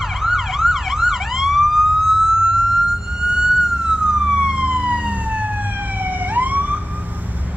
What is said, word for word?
(no speech)